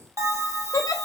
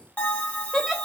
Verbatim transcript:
(no speech)